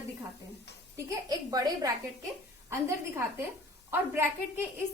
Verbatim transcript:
दिखाते हैं, ठीक है, एक बड़े ब्रैकेट के अंदर दिखाते हैं और ब्रैकेट के इस